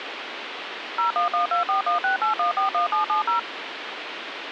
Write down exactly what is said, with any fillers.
(no speech)